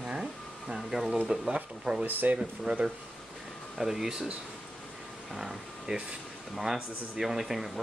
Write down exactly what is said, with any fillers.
Alright, now I've got a little bit left. I'll probably save it for other other uses. Um, if the molasses is the only thing that works